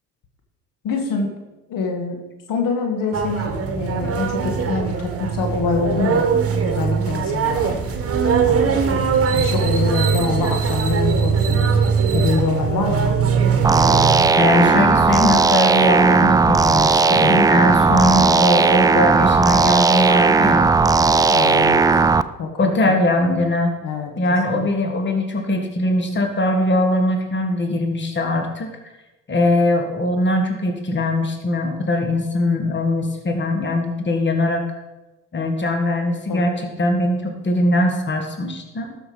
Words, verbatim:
Gülsüm, e, son dönemde en çok üstüne bir toplumsal olay oldu ya. Özellikle mesela iş oluyor, devamlı akşamları konuşuyoruz. Böyle olaylar var mı? Eee, şöyle söyleyeyim hatta yani işte en son bu evler başına yangın vardı ya. Yok yok. Otel yangını. Evet, Yani o beni kesinlikle. o beni çok etkilemişti. Hatta rüyalarıma falan bile girmişti artık. Ee, ondan çok etkilenmiştim. Yani o kadar insanın ölmesi falan. Yani bir de yanarak e, can vermesi Evet. gerçekten beni çok derinden sarsmıştı.